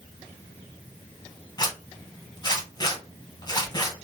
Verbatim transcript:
(no speech)